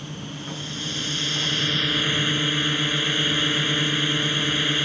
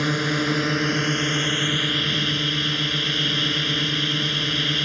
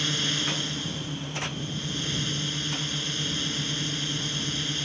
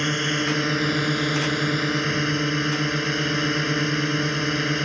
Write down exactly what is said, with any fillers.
(no speech)